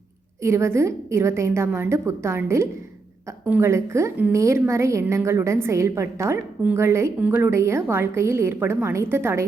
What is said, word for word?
இருபது இருபத்தைந்தாம் ஆண்டு புத்தாண்டில் உங்களுக்கு நேர்மறை எண்ணங்களுடன் செயல்பட்டால் உங்களை உங்களுடைய வாழ்க்கையில் ஏற்படும் அனைத்து தடை